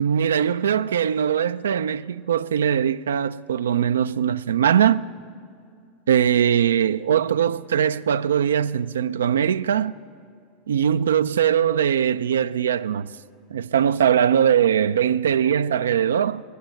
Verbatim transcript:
Mira, yo creo que el noroeste de México sí le dedicas por lo menos una semana, eh, otros tres, cuatro días en Centroamérica y un crucero de diez días más. Estamos hablando de veinte días alrededor.